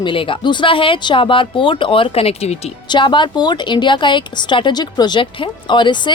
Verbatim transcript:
मिलेगा। दूसरा है चाबार पोर्ट और कनेक्टिविटी। चाबार पोर्ट इंडिया का एक स्ट्रेटेजिक प्रोजेक्ट है और इससे